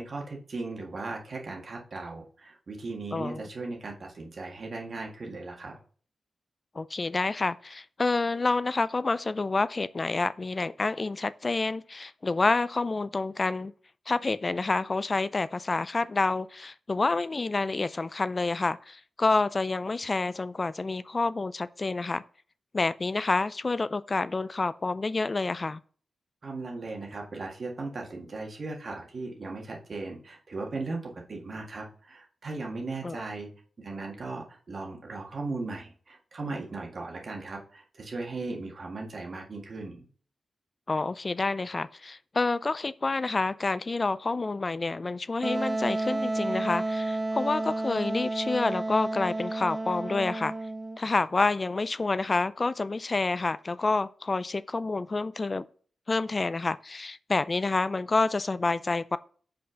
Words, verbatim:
ข้อเท็จจริงหรือว่าแค่การคาดเดาวิธีนี้อ๋อเนี่ยจะช่วยในการตัดสินใจให้ได้ง่ายขึ้นเลยล่ะครับ โอเคได้ค่ะเออเรานะคะก็มักจะดูว่าเพจไหนอะมีแหล่งอ้างอิงชัดเจนหรือว่าข้อมูลตรงกันถ้าเพจไหนนะคะเขาใช้แต่ภาษาคาดเดาหรือว่าไม่มีรายละเอียดสำคัญเลยอะค่ะก็จะยังไม่แชร์จนกว่าจะมีข้อมูลชัดเจนนะคะแบบนี้นะคะช่วยลดโอกาสโดนข่าวปลอมได้เยอะเลยอะค่ะ ความลังเลนะครับเวลาที่จะต้องตัดสินใจเชื่อข่าวที่ยังไม่ชัดเจนถือว่าเป็นเรื่องปกติมากครับถ้ายังไม่แน่ใจดังนั้นก็ลองรอข้อมูลใหม่เข้ามาอีกหน่อยก่อนละกันครับจะช่วยให้มีความมั่นใจมากยิ่งขึ้น อ๋อโอเคได้เลยค่ะเออก็คิดว่านะคะการที่รอข้อมูลใหม่เนี่ยมันช่วยให้มั่นใจขึ้นจริงๆนะคะเพราะว่าก็เคยรีบเชื่อแล้วก็กลายเป็นข่าวปลอมด้วยอะค่ะถ้าหากว่ายังไม่ชัวร์นะคะก็จะไม่แชร์ค่ะแล้วก็คอยเช็คข้อมูลเพิ่มเติมเพิ่มแทนนะคะแบบนี้นะคะมันก็จะสบายใจกว่า